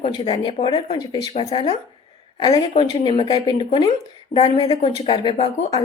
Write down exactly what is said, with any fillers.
కొంచెం ధనియా పౌడర్, కొంచెం ఫిష్ మసాలా, అలాగే కొంచెం నిమ్మకాయ పిండుకొని దాని మీద కొంచెం కరివేపాకు